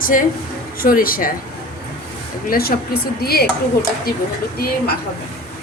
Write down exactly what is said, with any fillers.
হচ্ছে সরিষা, এগুলো সব কিছু দিয়ে একটু হলুদ দিব, হলুদ দিয়ে মাখাবো।